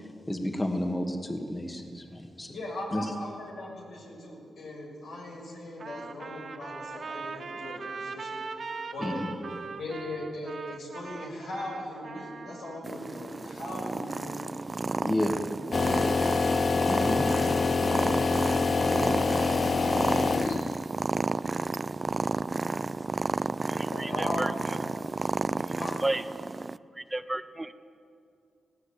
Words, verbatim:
is becoming a multitude of nations, right? So yeah, I'm talking about tradition too, and I ain't saying that's the only Bible say I ain't enjoy position, but and, and explain how and when. That's all. How. Yeah. Read that verse twenty.